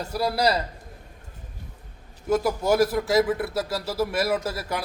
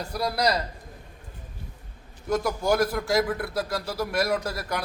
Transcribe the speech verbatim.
ಹೆಸರನ್ನೇ ಇವತ್ತು ಪೊಲೀಸರು ಕೈ ಬಿಟ್ಟಿರ್ತಕ್ಕಂಥದ್ದು ಮೇಲ್ನೋಟಕ್ಕೆ ಕಾಣ